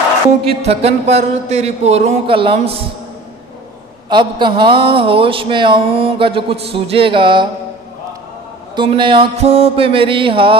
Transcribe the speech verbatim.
की थकन पर तेरी पोरों का लम्स, अब कहाँ होश में आऊँगा जो कुछ सूझेगा। तुमने आँखों पे मेरी हाथ